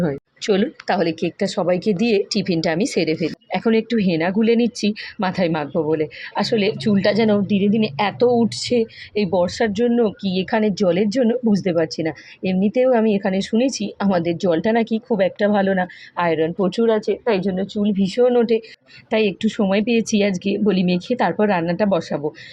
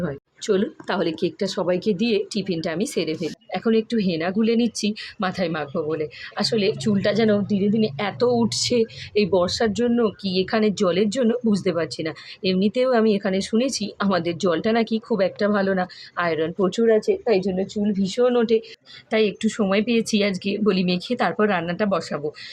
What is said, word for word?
হয়। চলুন তাহলে কেকটা সবাইকে দিয়ে টিফিনটা আমি সেরে ফেলি। এখন একটু হেনা গুলে নিচ্ছি মাথায় মাখবো বলে। আসলে চুলটা যেন দিনে দিনে এত উঠছে, এই বর্ষার জন্য কি এখানে জলের জন্য বুঝতে পারছি না। এমনিতেও আমি এখানে শুনেছি আমাদের জলটা নাকি খুব একটা ভালো না, আয়রন প্রচুর আছে, তাই জন্য চুল ভীষণ ওঠে। তাই একটু সময় পেয়েছি আজকে, বলি মেখে তারপর রান্নাটা বসাবো।